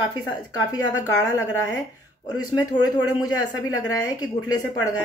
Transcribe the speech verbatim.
काफी काफी ज्यादा गाढ़ा लग रहा है और इसमें थोड़े थोड़े मुझे ऐसा भी लग रहा है कि गुठले से पड़ गए।